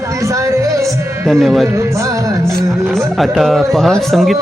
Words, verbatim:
धन्यवाद. आता पहा संगीत